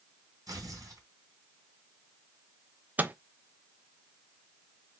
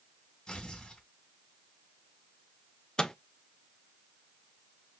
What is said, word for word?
(no speech)